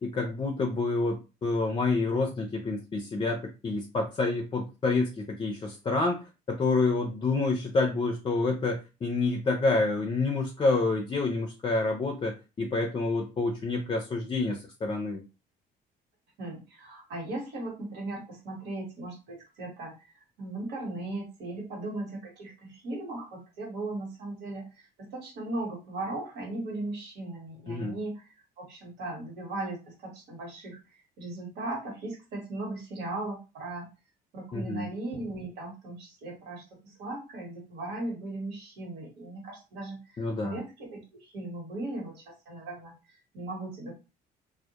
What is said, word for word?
И как будто бы вот, э, мои родственники, в принципе, из себя такие из подсове постсоветских такие еще стран, которые вот думают, считать будут, что это и не такая, не мужское дело, не мужская работа, и поэтому вот получу некое осуждение с их стороны. Хм. А если вот, например, посмотреть, может быть, где-то в интернете или подумать о каких-то фильмах, вот где было на самом деле достаточно много поваров, и они были мужчинами, и Мгм. они, в общем-то, добивались достаточно больших результатов. Есть, кстати, много сериалов про, про Мгм. кулинарию, и там в том числе про что-то сладкое, где поварами были мужчины. И мне кажется, даже Ну да. советские такие фильмы были. Вот сейчас я, наверное, не могу тебе